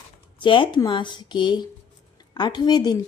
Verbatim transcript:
चैत मास के आठवें दिन